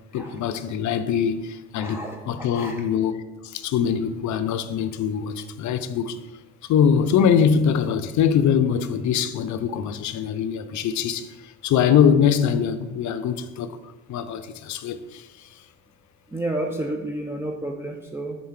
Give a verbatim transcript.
talk about in the library and the author, you know, so many people are not meant to what to write books. So so many things to talk about. Thank you very much for this wonderful conversation. I really appreciate it. So I know next time we are, we are going to talk more about it as well. Yeah, absolutely. You know, no problem. So